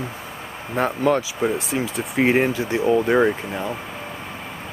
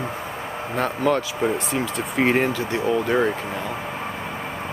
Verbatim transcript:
Not much, but it seems to feed into the old Erie Canal.